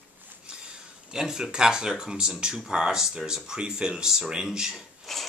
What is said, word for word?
The ENFit catheter comes in two parts. There's a pre-filled syringe